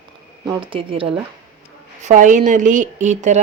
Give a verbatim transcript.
ನೋಡ್ತಿದ್ದೀರಲ್ಲ, finally ಈ ಥರ